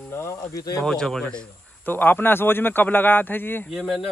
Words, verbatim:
ना अभी तो बहुत जबरदस्त। तो आपने असोज में कब लगाया था जी? ये मैंने